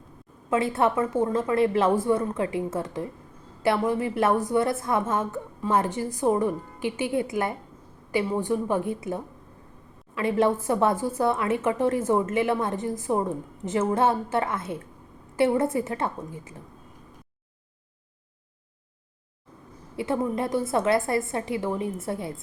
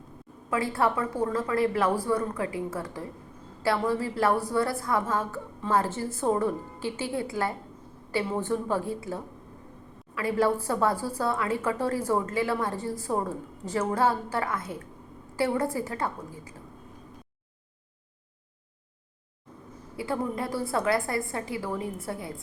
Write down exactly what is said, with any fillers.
पण इथं आपण पूर्णपणे ब्लाऊजवरून कटिंग करतोय, त्यामुळे मी ब्लाऊजवरच हा भाग मार्जिन सोडून किती घेतला आहे ते मोजून बघितलं आणि ब्लाऊजचं बाजूचं आणि कटोरी जोडलेलं मार्जिन सोडून जेवढं अंतर आहे तेवढंच इथे टाकून घेतलं. इथं मुंढ्यातून सगळ्या साईजसाठी दोन इंच घ्यायचं.